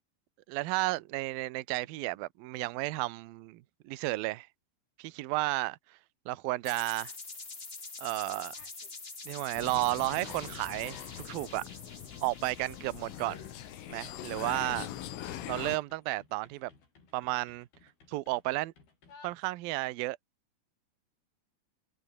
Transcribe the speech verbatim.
แล้วถ้าในในในใจพี่อ่ะแบบยังไม่ได้ทำรีเสิร์ชเลยพี่คิดว่าเราควรจะเอ่อนี่ว่าไงรอรอให้คนขายถูกๆอ่ะออกไปกันเกือบหมดก่อนไหมหรือว่าเราเริ่มตั้งแต่ตอนที่แบบประมาณถูกออกไปแล้วค่อนข้างที่จะเยอะ